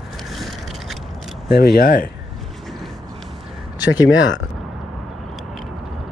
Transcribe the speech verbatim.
There we go. Check him out.